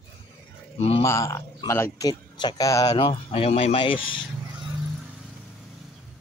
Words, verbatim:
ma malagkit, saka ano, yung may mais.